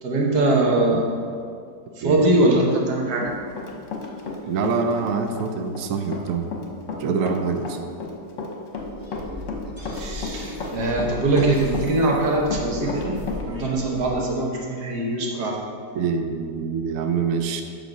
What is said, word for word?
طب انت فاضي ولا انت بتعمل حاجة؟ لا لا لا، انا قاعد فاضي بس صاحي وبتاع، مش قادر اعمل حاجه اصلا. آه، طب بقول لك ايه، تيجي نلعب حلقة فوازير كده؟ نفضل نسأل بعض أسئلة ونشوف مين هيذكر عنها. ايه يا عم، ماشي.